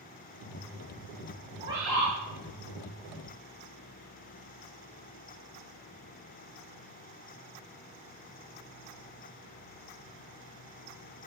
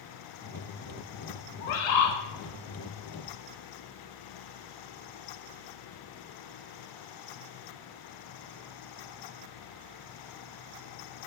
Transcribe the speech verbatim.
(no speech)